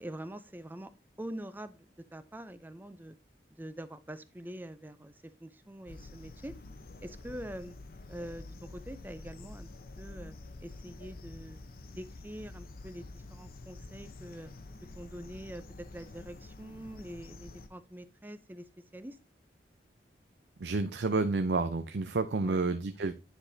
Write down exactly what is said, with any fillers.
et vraiment, c'est vraiment honorable de ta part également de de d'avoir basculé, heu, vers, heu, ces fonctions et ce métier. Est-ce que, hem, heu, de ton côté, tu as également un petit peu, heu, essayé de d'écrire un petit peu les différents conseils que, que t'ont donné, heu, peut-être la direction, les les différentes maîtresses et les spécialistes? J'ai une très bonne mémoire, donc une fois qu'on Ouais. me dit quel